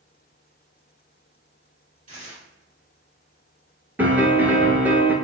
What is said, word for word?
(no speech)